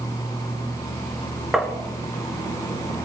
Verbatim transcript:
(no speech)